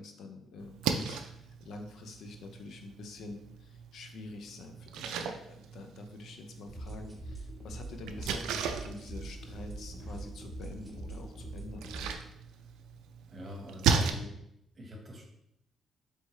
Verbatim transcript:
Das dann äh, langfristig natürlich ein bisschen schwierig sein für dich. Da, da würde ich jetzt mal fragen, was habt ihr denn bisher geschafft, um diese Streits quasi zu beenden oder auch zu ändern? Ja, also ich habe das